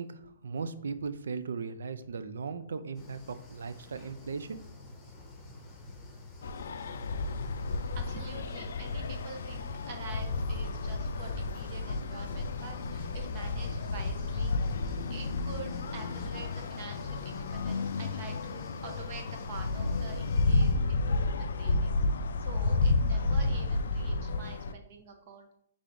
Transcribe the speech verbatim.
think most people fail to realize the long term impact of lifestyle inflation. Absolutely. Many people think a rise is just for immediate enjoyment, but if managed wisely, it could accelerate the financial independence and try to automate the part of the increase into the savings. So it never even reached my spending account.